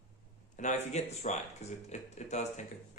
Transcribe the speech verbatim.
And now if you get this right, because it, it, it does take a